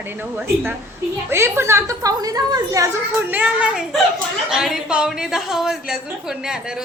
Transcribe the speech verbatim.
साडे नऊ वाजता ए पण आता पावणे दहा वाजले अजून फोन नाही आलाय आणि पावणे दहा वाजले अजून फोन नाही आला.